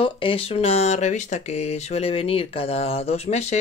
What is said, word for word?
Es una revista que suele venir cada dos meses.